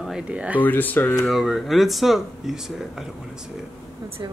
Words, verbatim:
No idea. But we just started over. And it's so... You say it. I don't want to say it. Let's say